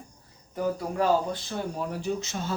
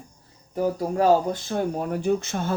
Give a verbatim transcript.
তো তোমরা অবশ্যই মনোযোগ সহ